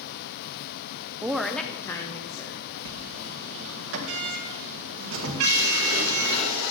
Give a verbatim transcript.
or a necktie mixer.